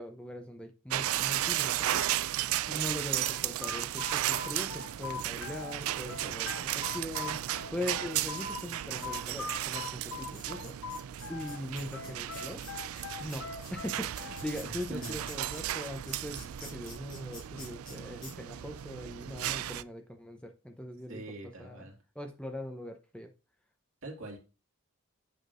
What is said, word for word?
lugares donde hay muchísimas y no lo debes soportar. Entonces el frío te puedes bailar, puedes hacer sensación, puedes hacer muchas cosas para hacer el calor, tomar un poquito incluso. Y mientras que en el calor, no. Diga, tú tranquilo todo el rato, aunque estés casi desnudo, dicen a poco y no, no me termina de convencer. Entonces yo sí, le digo, o explorar un lugar frío. Tal cual.